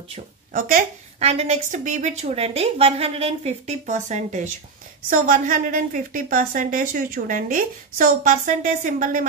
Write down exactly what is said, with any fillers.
Okay and next బీబిట్ చూడండి one hundred and fifty percentage. So one hundred and fifty percentage చూడండి. So percentage symbol ని